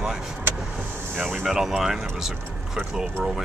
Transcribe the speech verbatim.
life. Yeah, we met online. It was a quick little whirlwind.